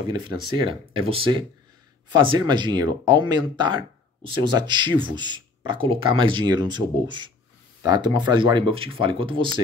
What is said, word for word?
vida financeira é você fazer mais dinheiro, aumentar os seus ativos para colocar mais dinheiro no seu bolso. Tá? Tem uma frase de Warren Buffett que fala, enquanto você